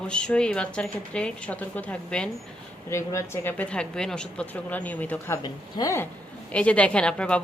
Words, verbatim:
অবশ্যই এই বাচ্চার ক্ষেত্রে সতর্ক থাকবেন, রেগুলার চেকআপে থাকবেন, ওষুধপত্রগুলো নিয়মিত খাবেন। হ্যাঁ, এই যে দেখেন আপনার বাবু